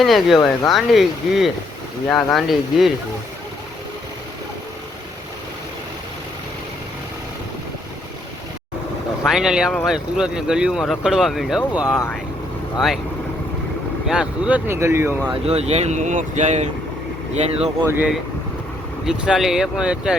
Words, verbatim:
એને કહેવાય ગાંડી ગીર. આ ગાંડી ગીર છે. તો ફાઇનલી આપણે ભાઈ સુરતની ગલીઓમાં રખડવા માંડ્યા. હો ભાઈ ભાઈ ત્યાં સુરતની ગલીઓમાં જો જૈન મુમક જાય, જૈન લોકો જે રિક્ષા લે એ પણ અત્યારે